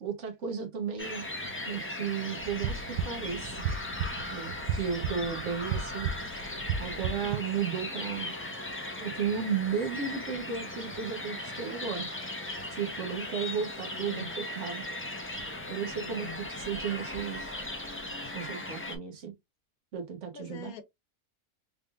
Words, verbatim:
Outra coisa também é que, por mais que pareça, né, que eu tô bem assim, agora mudou pra... Eu tenho medo de perder aquilo que eu já conquistei agora. Tipo, eu não quero voltar pro lugar que eu tava. Eu não sei como é que tu te sente nesse isso. Você fala pra mim assim, pra eu tentar te Mas ajudar. é,